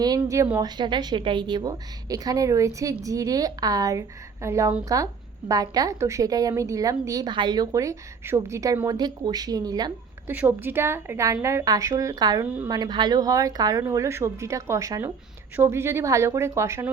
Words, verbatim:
Main যে মশলাটা সেটাই দেব। এখানে রয়েছে জিরে আর লঙ্কা বাটা, তো সেটাই আমি দিলাম, দিয়ে ভালো করে সবজিটার মধ্যে কষিয়ে নিলাম। তো সবজিটা রান্নার আসল কারণ মানে ভালো হওয়ার কারণ হলো সবজিটা কষানো। সবজি যদি ভালো করে কষানো